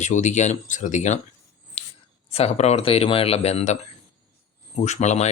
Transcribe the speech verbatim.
ചോദിക്കാനും ശ്രദ്ധിക്കണം. സഹപ്രവർത്തകരുമായുള്ള ബന്ധം ഊഷ്മളമായി